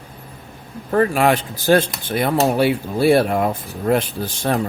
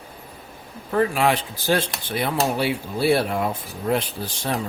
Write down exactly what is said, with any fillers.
Pretty nice consistency. I'm going to leave the lid off for the rest of this simmer.